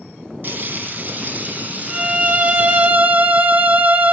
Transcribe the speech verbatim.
(no speech)